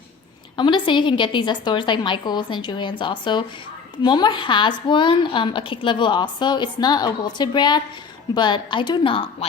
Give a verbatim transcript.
I want to say you can get these at stores like Michael's and Joann's also. Walmart has one, um, a Kick Level also. It's not a wilted brand, but I do not like